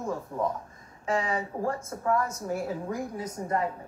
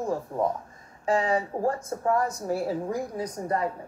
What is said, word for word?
of law. And what surprised me in reading this indictment,